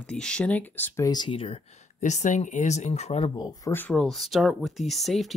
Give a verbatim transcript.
The Shinnick Space Heater. This thing is incredible. First, we'll start with the safety